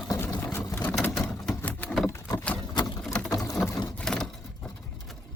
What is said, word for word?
(no speech)